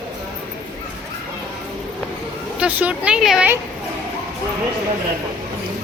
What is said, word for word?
તો શૂટ નહીં લેવાય?